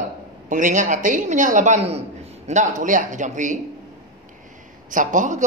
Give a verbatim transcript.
pengringat hati menyak laban ndak tuliah ke jampi. Siapa ke